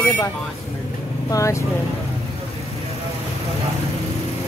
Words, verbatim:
पाँच मिनट पाँच मिनट